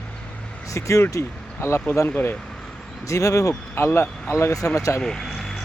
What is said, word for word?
security আল্লাহ প্রদান করে, যেভাবে হোক আল্লাহ আল্লাহর কাছে আমরা চাইবো